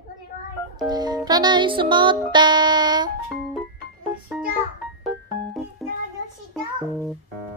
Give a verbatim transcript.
프라나이스 먹었다.